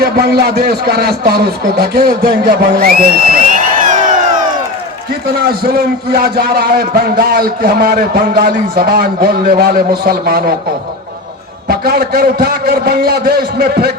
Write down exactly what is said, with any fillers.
बांग्लादेश का रास्ता और उसको धकेल देंगे बांग्लादेश में। कितना जुल्म किया जा रहा है बंगाल के हमारे बंगाली जबान बोलने वाले मुसलमानों को पकड़कर उठाकर बांग्लादेश में फेंक